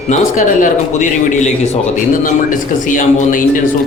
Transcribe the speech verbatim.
നമസ്കാരം, എല്ലാവർക്കും പുതിയൊരു വീഡിയോയിലേക്ക് സ്വാഗതം. ഇന്ന് നമ്മൾ ഡിസ്കസ് ചെയ്യാൻ പോകുന്ന ഇന്ത്യൻ